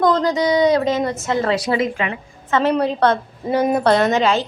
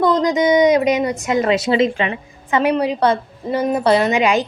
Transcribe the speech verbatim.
പോകുന്നത് എവിടെയെന്ന് വെച്ചാൽ റേഷൻ കടയിലാണ്. സമയം ഒരു പതിനൊന്ന് പതിനൊന്നര ആയി.